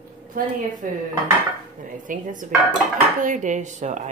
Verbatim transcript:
Plenty of food. And I think this will be a popular dish, so I